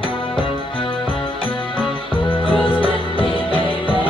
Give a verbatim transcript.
(no speech)